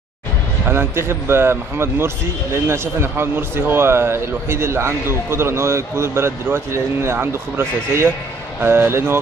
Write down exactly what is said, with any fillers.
انا انتخب محمد مرسي لان انا شايف ان محمد مرسي هو الوحيد اللي عنده قدره ان هو يقود البلد دلوقتي، لان عنده خبره سياسيه، لان هو